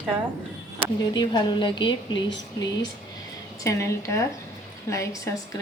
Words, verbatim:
পিঠা। যদি ভালো লাগে প্লিজ প্লিজ চ্যানেলটা লাইক সাবস্ক্রাইব